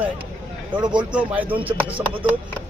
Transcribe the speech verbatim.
एवढं बोलतो, माझे दोन शब्द संपवतो.